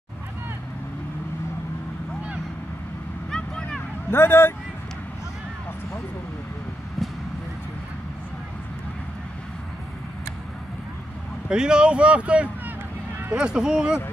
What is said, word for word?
Nee, nee. En hier naar over, achter. De rest naar voren.